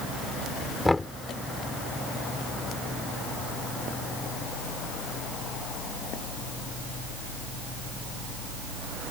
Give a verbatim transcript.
(no speech)